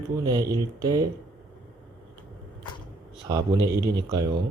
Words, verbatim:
일분의 일 대 사분의 일이니까요.